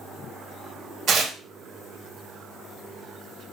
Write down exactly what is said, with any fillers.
(no speech)